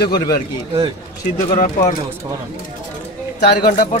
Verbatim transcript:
করবে আর কি সিদ্ধ করার পর চার ঘন্টা পর